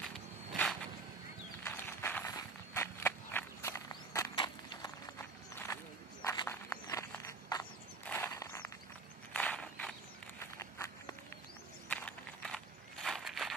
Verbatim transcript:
(no speech)